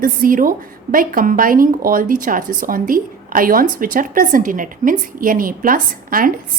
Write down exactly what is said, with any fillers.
the zero by combining all the charges on the ions which are present in it, means Na plus and